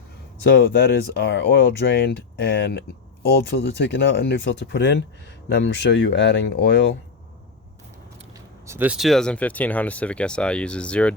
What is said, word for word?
So that is our oil drained and old filter taken out and new filter put in. Now I'm going to show you adding oil. So this two thousand fifteen Honda Civic S I uses zero